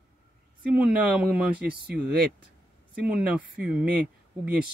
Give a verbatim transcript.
Si moun nan manger surette, si moun nan fumer ou bien